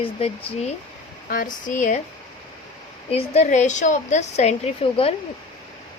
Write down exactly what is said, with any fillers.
is the G, R C F is the ratio of the centrifugal